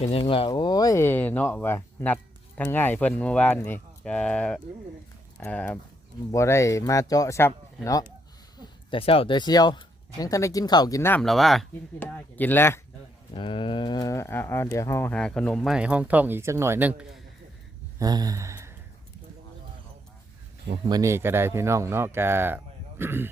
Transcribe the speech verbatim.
เป็นยังว่าโอ้ยเนาะว่านัดทั้งง่ายเพิ่นเมื่อวานนี่ก็อ่าบ่ได้มาเจาะซับเนาะแต่เช้าแต่เชียวยังท่านได้กินข้าวกินน้ำหรอวะกินกินได้กินแล้วเออเอาเอาเดี๋ยวห้องหาขนมมาให้ห้องท่องอีกสักหน่อยนึงมื้อนี้ก็ได้พี่น้องเนาะก็